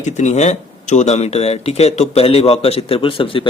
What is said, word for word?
कितनी है, चौदह मीटर है। ठीक है, तो पहले भाग का क्षेत्रफल सबसे पहले